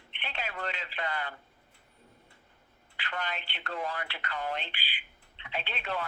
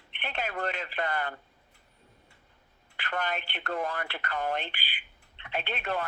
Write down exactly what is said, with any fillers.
I think I would have um, tried to go on to college. I did go on